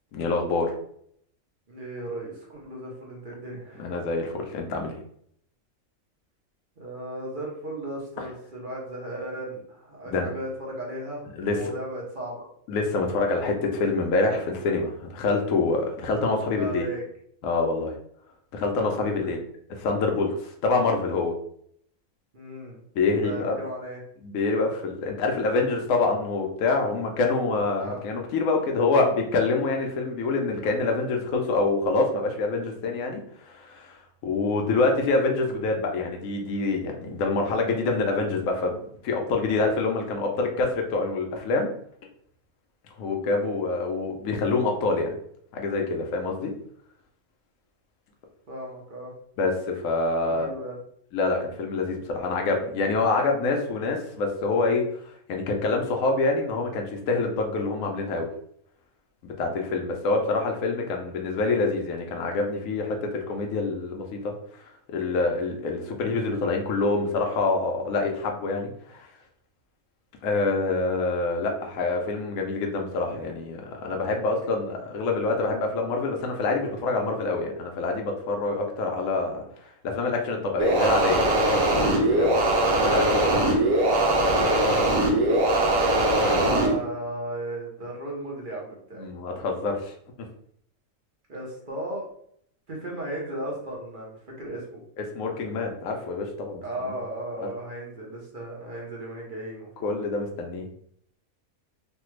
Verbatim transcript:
ايه الاخبار؟ ايه يا ريس، كله زي الفل. انت إيه الدنيا؟ انا زي الفل، انت عامل ايه؟ آه زي الفل يا اسطى، بس الواحد زهقان، عايز ده حاجة يتفرج عليها لسه والمواضيع بقت صعبة. لسه متفرج على حته فيلم امبارح في السينما. دخلته دخلت انا واصحابي اتفرج على بالليل. ايه؟ اه والله. دخلت انا واصحابي بالليل الثاندر بولتس تبع مارفل هو. امم بيجري ده بيتكلم بقى. عن ايه؟ بيبقى في ال... انت عارف الافنجرز طبعا وبتاع، هم كانوا آه، اه. كانوا كتير بقى وكده. هو بيتكلموا يعني الفيلم بيقول ان كأن الافنجرز خلصوا او خلاص ما بقاش في افنجرز تاني يعني. ودلوقتي في افنجرز جداد بقى، يعني دي دي يعني ده المرحله الجديده من الافنجرز بقى. ففي ابطال جديده، عارف اللي هم اللي كانوا ابطال الكسر بتوع الافلام، وجابوا وبيخلوهم ابطال يعني. حاجه زي كده، فاهم قصدي؟ فاهمك اه. بس ف حلو يعني. لا لا، كان فيلم لذيذ بصراحه، انا عجبني يعني. هو عجب ناس وناس، بس هو ايه يعني، كان كلام صحابي يعني ان هو ما كانش يستاهل الضجه اللي هم عاملينها قوي بتاعت الفيلم. بس هو بصراحه الفيلم كان بالنسبه لي لذيذ يعني. كان عجبني فيه حته الكوميديا البسيطه. ال- ال- السوبر هيروز اللي طالعين كلهم بصراحه لا يتحبوا يعني. آه لا، ح- فيلم جميل جدا بصراحة يعني. أنا بحب أصلا أغلب الوقت بحب أفلام مارفل، بس أنا في العادي مش بتفرج على مارفل أوي يعني. أنا في العادي بتفرج أكتر على الأفلام الأكشن الطبيعية اللي هي العادية، الأفلام الأكشن الطبيعية. آه ده الرول موديل يا عم بتاعي. ما تهزرش. يا اسطى، في فيلم هينزل اصلا مش فاكر اسمه. اسمه وركينج مان، عارفه يا باشا طبعا، اه مستنيه. اه عارف. اه هينزل، لسه هينزل يومين الجايين. كل ده مستنيه.